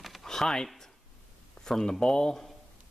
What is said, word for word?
height from the ball